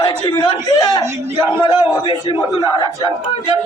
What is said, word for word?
विरोध किए कि हमारा ओबीसी मधून आरक्षण पाहिजे।